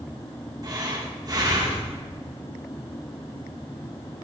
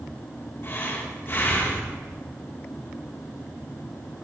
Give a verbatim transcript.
(no speech)